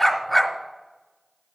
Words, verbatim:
(no speech)